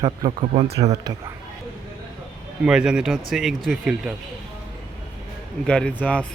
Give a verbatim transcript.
সাত লক্ষ পঞ্চাশ হাজার টাকা। ভাইজান এটা হচ্ছে এক্সজো ফিল্টার, গাড়ি যা আছে